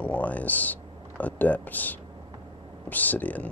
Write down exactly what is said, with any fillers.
Wise, Adept, Obsidian.